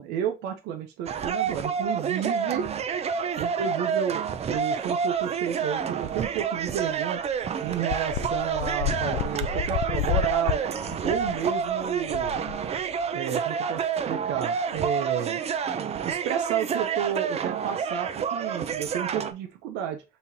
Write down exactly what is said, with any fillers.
Eu, particularmente, estou estudando agora. Inclusive, inclusive eu tô um pouco feito, um pouco de vergonha em relação a fazer qualquer oral, ou mesmo, é, como eu posso explicar, é, expressar o que eu, tô, eu quero passar para o cliente. Eu tenho um pouco de dificuldade.